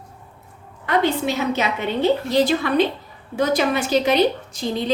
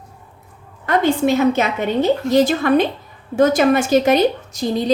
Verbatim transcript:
अब इसमें हम क्या करेंगे, ये जो हमने दो चम्मच के करीब चीनी ले